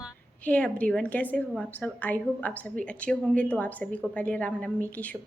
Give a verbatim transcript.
Hey everyone, कैसे हो आप सब। आई होप आप सभी अच्छे होंगे। तो आप सभी को पहले रामनवमी की शुभ